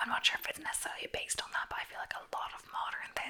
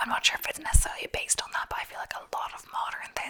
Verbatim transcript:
I'm not sure if it's necessarily based on that, but I feel like a lot of modern